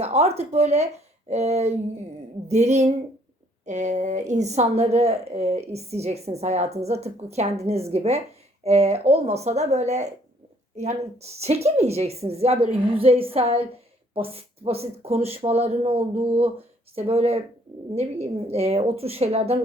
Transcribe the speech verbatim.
Artık böyle e, derin e, insanları e, isteyeceksiniz hayatınıza, tıpkı kendiniz gibi. E, olmasa da böyle yani çekemeyeceksiniz ya, böyle yüzeysel basit basit konuşmaların olduğu, işte böyle ne bileyim e, o tür şeylerden